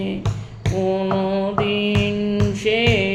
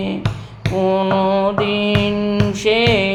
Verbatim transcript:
কোনো দিন সে